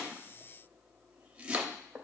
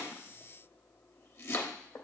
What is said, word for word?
(no speech)